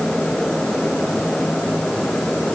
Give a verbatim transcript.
(no speech)